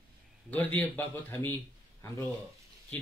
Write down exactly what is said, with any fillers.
गरिदिए बापत हामी हाम्रो